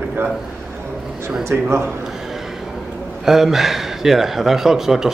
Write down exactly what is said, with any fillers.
Symud teimlo? Um, yeah, addewchog, so dros